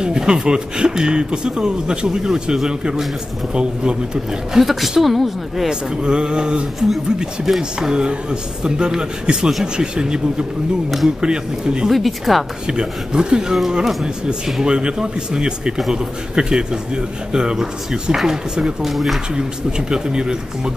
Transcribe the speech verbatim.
Вот. И после этого начал выигрывать, занял первое место, попал в главный турнир. Ну так что нужно для этого? Выбить себя из стандарта, из сложившейся неблагоприятной колеи. Выбить как? Себя. Вот разные средства бывают. У меня там описано несколько эпизодов, как я это сделал. Вот с Юсуповым посоветовал во время юношеского чемпионата мира, это помогло.